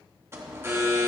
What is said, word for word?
(no speech)